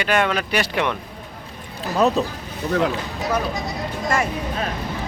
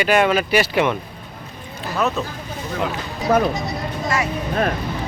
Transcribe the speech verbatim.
এটা মানে টেস্ট কেমন? ভালো তো, খুবই ভালো। ভালো তাই? হ্যাঁ।